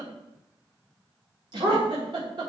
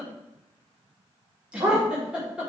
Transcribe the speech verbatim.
(no speech)